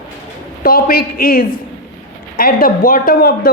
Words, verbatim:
topic is at the bottom of the